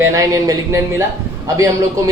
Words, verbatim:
Benign and malignant मिला। अभी हम लोग को